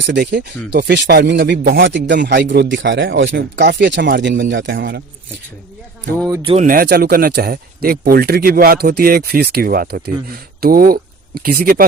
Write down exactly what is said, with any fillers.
से देखे तो फिश फार्मिंग अभी बहुत एकदम हाई ग्रोथ दिखा रहा है और इसमें काफी अच्छा मार्जिन बन जाता है हमारा। अच्छा, तो जो नया चालू करना चाहे, एक पोल्ट्री की भी बात होती है, एक फिश की भी बात होती है, तो किसी के पास